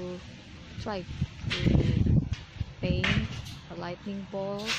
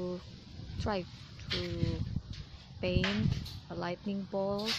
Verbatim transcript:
try to paint a lightning bolt